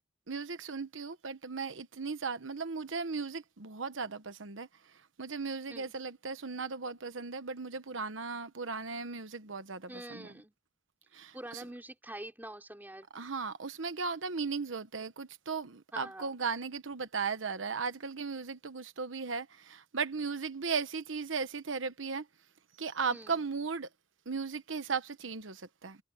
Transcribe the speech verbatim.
Music सुनती हूँ but मैं इतनी ज़्यादा, मतलब मुझे म्यूज़िक बहुत ज़्यादा पसंद है। मुझे म्यूज़िक हम्म। ऐसा लगता है सुनना तो बहुत पसंद है, बट मुझे पुराना पुराने म्यूज़िक बहुत ज़्यादा पसंद है। हम्म पुराना उस म्यूजिक था ही इतना औसम यार। हाँ, उसमें क्या होता है, मीनिंग्स होते हैं कुछ तो, आपको हाँ गाने के थ्रू बताया जा रहा है। आजकल की म्यूजिक तो कुछ तो भी है, बट म्यूजिक भी ऐसी चीज है, ऐसी थेरेपी है कि आपका हम्म मूड म्यूजिक के हिसाब से चेंज हो सकता है।